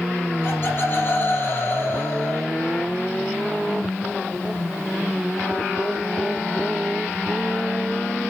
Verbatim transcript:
(no speech)